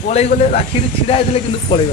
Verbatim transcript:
पलैगले राखी छिड़ा होते कि पलैगले